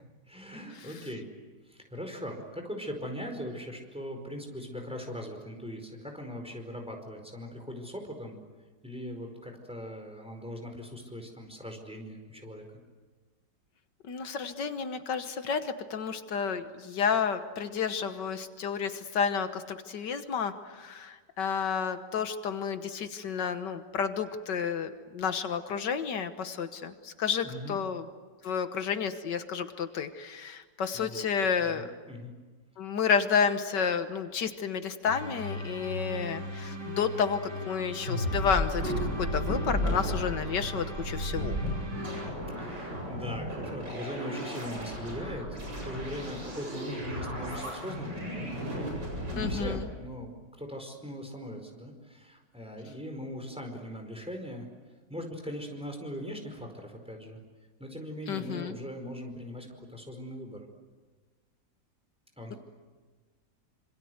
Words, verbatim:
Окей. Хорошо. Как вообще понять вообще, что, в принципе, у тебя хорошо развита интуиция? Как она вообще вырабатывается? Она приходит с опытом или вот как-то она должна присутствовать там с рождения у человека? Ну, с рождения, мне кажется, вряд ли, потому что я придерживаюсь теории социального конструктивизма. Э, то, что мы действительно, ну, продукты нашего окружения, по сути. Скажи, Мгм. кто твое окружение, с я скажу, кто ты. По Вот. сути, Ага. Мгм. мы рождаемся, ну, чистыми листами, и до того, как мы еще успеваем сделать какой-то выбор, на нас уже навешивают кучу всего. Да, окруж окружение очень сильно на нас влияет. В то же время в какой-то момент мы становимся осознанными. Ну, не все, Мгм. но кто-то ос ну, становится, да. Э, и мы уже сами принимаем решения. Может быть, конечно, на основе внешних факторов, опять же, но тем не менее мы Мгм. уже можем принимать какой-то осознанный выбор. Ам